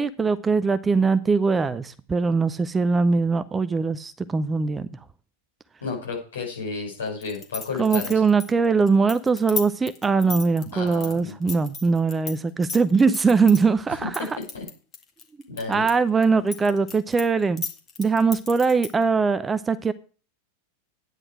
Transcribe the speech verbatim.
Sí, creo que es la tienda de antigüedades, pero no sé si es la misma o yo las estoy confundiendo. No, creo que sí estás bien para Como colocar que eso. una que ve los muertos o algo así. Ah, no, mira, Ah, colgados. no. No, no era esa que estoy pensando. Dale. Ay, bueno, Ricardo, qué chévere. Dejamos por ahí, ah, hasta aquí.